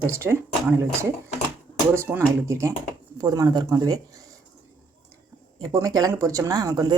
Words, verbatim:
வச்சுட்டு வானல் வச்சு ஒரு ஸ்பூன் ஆயில் ஊற்றிருக்கேன். போதுமானதாக இருக்கும். அதுவே எப்போவுமே கிழங்கு பொரிச்சோம்னா நமக்கு வந்து